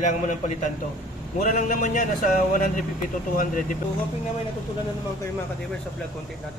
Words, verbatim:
Kailangan mo ng palitan to. Mura lang naman yan, nasa one fifty to two hundred. Hoping naman natutunan na naman kayo mga ka-D I Y sa vlog content natin.